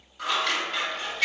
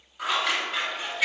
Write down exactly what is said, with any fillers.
(no speech)